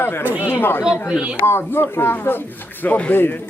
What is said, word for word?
А, ну, побий.